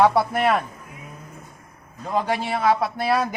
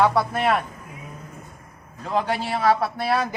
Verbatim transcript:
Apat na yan. Luwagan nyo yung apat na yan.